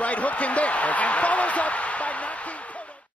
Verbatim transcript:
Right hook in there, and follows up by knocking Cotto.